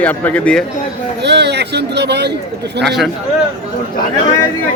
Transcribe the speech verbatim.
আপনাকে দিয়ে আসেন